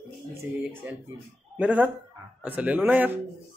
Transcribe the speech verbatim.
मेरे साथ। अच्छा ले लो ना यार।